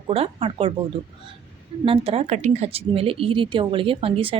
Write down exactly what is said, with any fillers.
ಕೂಡ ಮಾಡ್ಕೊಳ್ಬೋದು. ನಂತರ ಕಟ್ಟಿಂಗ್ ಹಚ್ಚಿದ ಮೇಲೆ ಈ ರೀತಿ ಅವುಗಳಿಗೆ ಫಂಗಿಸೈಡ್